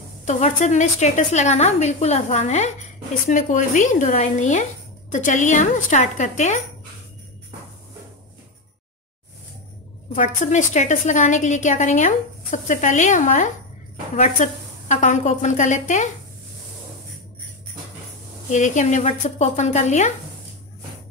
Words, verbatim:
तो व्हाट्सएप में स्टेटस लगाना बिल्कुल आसान है, इसमें कोई भी दो राय नहीं है। तो चलिए हम स्टार्ट करते हैं। व्हाट्सएप में स्टेटस लगाने के लिए क्या करेंगे, हम सबसे पहले हमारा व्हाट्सएप अकाउंट को ओपन कर लेते हैं। ये देखिए हमने व्हाट्सएप को ओपन कर लिया।